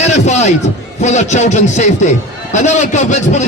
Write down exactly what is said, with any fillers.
terrified for their children's safety. And our government's